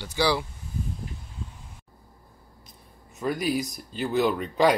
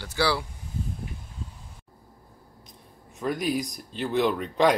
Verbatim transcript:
Let's go. For this, you will require